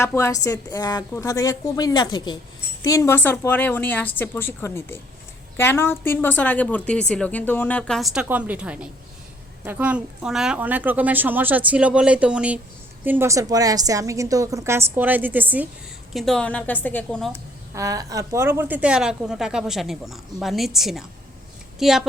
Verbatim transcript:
আপু আসছে কোথা থেকে, কুমিল্লা থেকে। তিন বছর পরে উনি আসছে প্রশিক্ষণ নিতে। কেন? তিন বছর আগে ভর্তি হয়েছিল কিন্তু ওনার কাজটা কমপ্লিট হয় নাই। এখন ওনার অনেক রকমের সমস্যা ছিল বলেই তো উনি তিন বছর পরে আসছে। আমি কিন্তু এখন কাজ করাই দিতেছি, কিন্তু ওনার কাছ থেকে কোনো আর পরবর্তীতে আর কোনো টাকা পয়সা নেব না বা নিচ্ছি না। কি